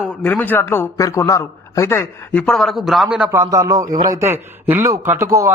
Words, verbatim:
నిర్మించినట్లు పేర్కొన్నారు. అయితే ఇప్పటి వరకు గ్రామీణ ప్రాంతాల్లో ఎవరైతే ఇల్లు కట్టుకోవాలి